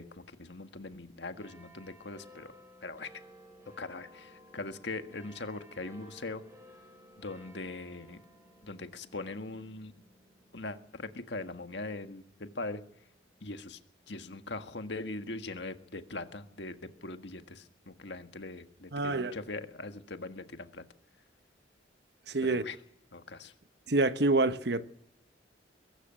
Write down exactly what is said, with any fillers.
como que hizo un montón de milagros y un montón de cosas, pero, pero bueno, tocará. El caso es que es muy charro porque hay un museo donde, donde exponen un, una réplica de la momia del, del padre, y eso es, y eso es un cajón de vidrio lleno de, de plata, de, de puros billetes, como que la gente le, le tira ah, mucha fe a eso, entonces van y le tiran plata. Sí, pero, eh, bueno, en todo caso. Sí, aquí igual, fíjate.